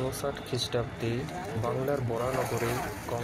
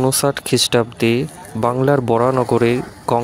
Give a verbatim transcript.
ঊনষাট খ্রিস্টাব্দে বাংলার বরানগরে